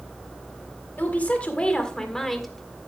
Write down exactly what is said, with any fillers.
It will be such a weight off my mind.